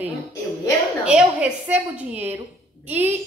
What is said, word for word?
Eu, eu não. Eu recebo dinheiro e